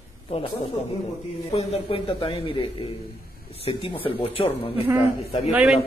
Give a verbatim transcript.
Todas las ¿Cuánto tiempo tiene? Pueden dar cuenta también, mire, eh, sentimos el bochorno en esta, uh-huh. esta abierta. No